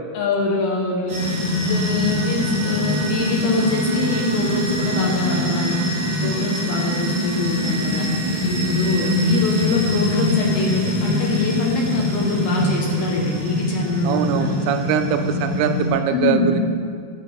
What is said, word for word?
और టీవీలో వచ్చేసి ప్రోగ్రామ్స్ కూడా బాగా ప్రోగ్రామ్స్ బాగా చూసుకుంటూ ఉంటాం కదా. ఇప్పుడు ఈ రోజుల్లో ప్రోగ్రామ్స్ అంటే ఏంటంటే పండగ ఏ పండగ ఆ ప్రోగ్రామ్ బాగా చేస్తున్నారండి టీవీ ఛానల్. అవునవును. సంక్రాంతి అప్పుడు సంక్రాంతి పండగ గురించి